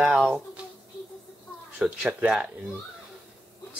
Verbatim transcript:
So check that and